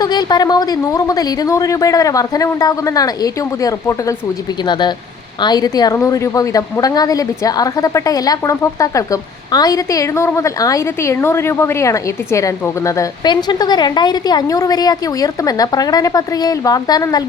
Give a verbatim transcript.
തുകയിൽ പരമാവധി നൂറ് മുതൽ ഇരുന്നൂറ് രൂപയുടെ വരെ വർധനവുണ്ടാകുമെന്നാണ് ഏറ്റവും പുതിയ റിപ്പോർട്ടുകൾ സൂചിപ്പിക്കുന്നത്. ആയിരത്തി അറുന്നൂറ് രൂപ വീതം മുടങ്ങാതെ ലഭിച്ച് അർഹതപ്പെട്ട എല്ലാ ഗുണഭോക്താക്കൾക്കും ആയിരത്തി എഴുന്നൂറ് മുതൽ ആയിരത്തി എണ്ണൂറ് രൂപ വരെയാണ് എത്തിച്ചേരാൻ പോകുന്നത്. പെൻഷൻ തുക രണ്ടായിരത്തി അഞ്ഞൂറ് വരെയാക്കി ഉയർത്തുമെന്ന് പ്രകടന പത്രികയിൽ വാഗ്ദാനം നൽകി